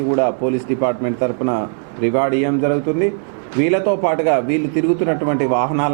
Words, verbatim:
కూడా police department తరఫున reward ఇవ్వడం జరుగుతుంది. వీళ్ళతో పాటుగా వీళ్ళు తిరుగుతున్నటువంటి వాహనాల